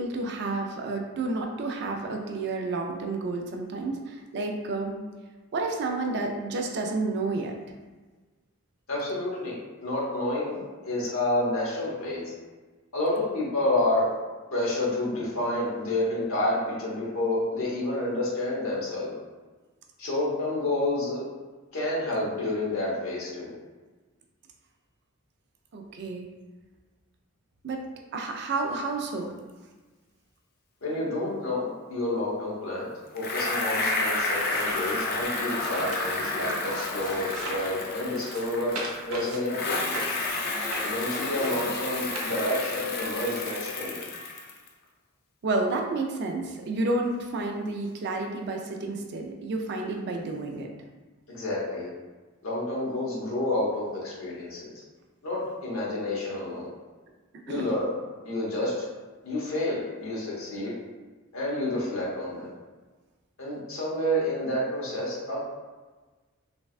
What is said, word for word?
to have uh, to not to have a clear long term goal sometimes. Like um, what if someone that just doesn't know yet? Absolutely. Not knowing is a natural phase. A lot of people are pressured to define their entire future before they even understand themselves. Short term goals can help during that phase too. Okay, but h- how how so? When you don't know your long term plans, focusing on small short term goals help you try things like explore, try, and discover what resonates with you. Eventually, a long term direction emerges naturally. Well, that makes sense. You don't find the clarity by sitting still. You find it by doing it. Exactly. Long term goals grow out of experiences, not imagination alone. You learn, you adjust, you fail, you succeed, and you reflect on them. And somewhere in that process, a